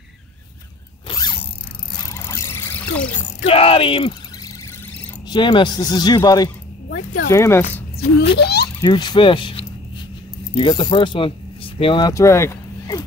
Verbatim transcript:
Got him! Seamus, this is you, buddy. What the? Seamus. Me? Huge fish. You get the first one. Just peeling out the drag.